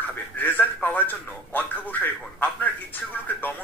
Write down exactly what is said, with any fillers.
খাবেন। রেজাল্ট পাওয়ার জন্য অধ্যবসায়ী হন। আপনার ইচ্ছেগুলোকে দমন